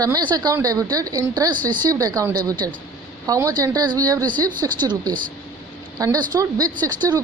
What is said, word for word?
Ramesh account debited, interest received account debited. How much interest we have received? sixty rupees. Understood? With sixty rupees